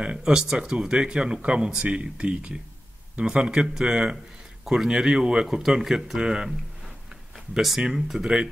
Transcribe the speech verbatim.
është caktuar vdekja, nuk ka mundësi të iki. Do të thënë këtë kur njeriu e kupton këtë besim të drejtë